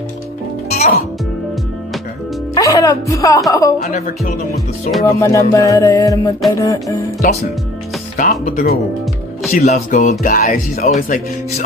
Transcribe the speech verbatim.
Oh. Okay. I had a bow. I never killed him with the sword before. Dawson, stop with the gold. She loves gold, guys. She's always like, she's